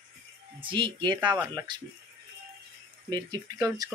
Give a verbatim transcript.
G Gita Varalakshmi. మీరు గిఫ్ట్గా ఉంచుకో